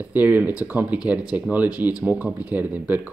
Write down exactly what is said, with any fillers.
Ethereum, it's a complicated technology. It's more complicated than Bitcoin.